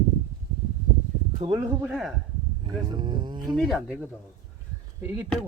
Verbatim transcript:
허벌허벌해. 그래서 음. 수밀이 안 되거든. 이게 빼고